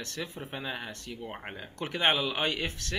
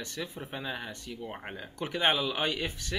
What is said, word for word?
صفر، فانا هسيبه على كل كده على الاي اف ستة